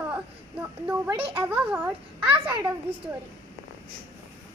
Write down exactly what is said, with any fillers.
uh, no, nobody ever heard our side of the story.